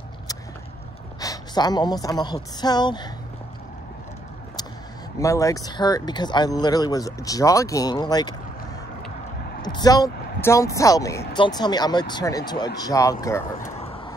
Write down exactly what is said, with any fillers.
So I'm almost at my hotel. My legs hurt because I literally was jogging. Like, don't, don't tell me. Don't tell me I'm gonna turn into a jogger.